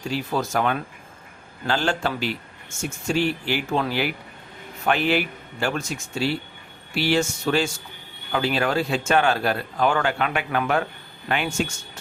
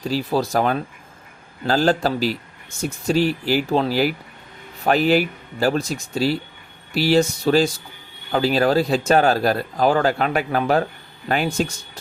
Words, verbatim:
Three four seven, நல்ல தம்பி six three eight one eight five eight double six three, PS Suresh அப்படிங்கிறவர் ஹெச்ஆராக இருக்கார். அவரோட கான்டாக்ட் நம்பர் நைன் சிக்ஸ்